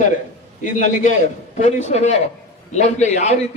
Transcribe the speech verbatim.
ಇದು ನನಗೆ ಪೊಲೀಸರು ಲವ್ಲಿ ಯಾವ ರೀತಿ